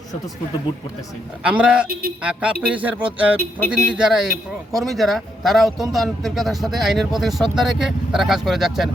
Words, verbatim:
স্বতঃস্ফূর্ত বুট পড়তেছি। আমরা কাপিসের প্রতিনিধি যারা কর্মী যারা তারা অত্যন্ত আন্তরিকতার সাথে আইনের প্রতি শ্রদ্ধা রেখে তারা কাজ করে যাচ্ছেন।